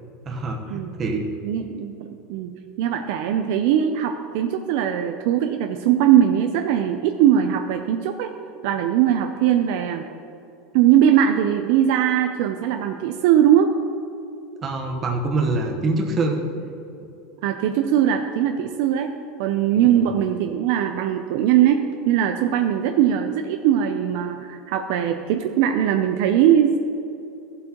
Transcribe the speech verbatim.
Ờ, Ừm, thì nghe ừm, nghe bạn kể mình thấy học kiến trúc rất là thú vị, tại vì xung quanh mình ấy rất là ít người học về kiến trúc ấy, toàn là những người học thiên về ừm, như bên bạn thì đi ra trường sẽ là bằng kỹ sư, đúng không? ờ, bằng của mình là kiến trúc sư. À, kiến trúc sư là chính là kỹ sư đấy. Còn nhưng bọn mình thì cũng là bằng cử nhân đấy. Nên là xung quanh mình rất nhiều, rất ít người mà học về kiến trúc như bạn, nên là mình thấy